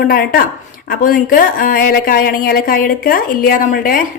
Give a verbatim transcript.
കൊണ്ടാണ് കേട്ടോ. അപ്പോൾ നിങ്ങൾക്ക് ഏലക്കായ ആണെങ്കിൽ ഏലക്കായ എടുക്കുക, ഇല്ല നമ്മളുടെ